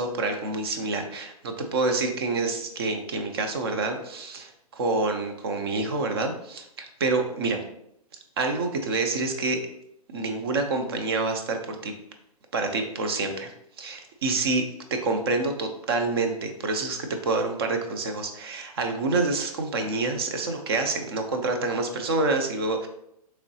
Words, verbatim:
por algo muy similar. No te puedo decir que en, es, que, que en mi caso, ¿verdad? Con, con mi hijo, ¿verdad? Pero mira, algo que te voy a decir es que ninguna compañía va a estar por ti, para ti por siempre. Y sí, te comprendo totalmente, por eso es que te puedo dar un par de consejos. Algunas de esas compañías, eso es lo que hacen, no contratan a más personas y luego